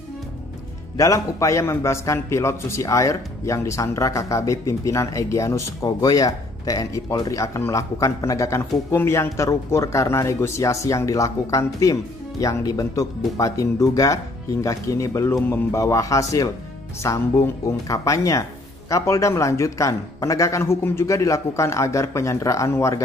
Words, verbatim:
Dalam upaya membebaskan pilot Susi Air yang disandra K K B pimpinan Egyanus Kogoya, T N I Polri akan melakukan penegakan hukum yang terukur karena negosiasi yang dilakukan tim yang dibentuk Bupati Nduga hingga kini belum membawa hasil, sambung ungkapannya. Kapolda melanjutkan, penegakan hukum juga dilakukan agar penyanderaan warga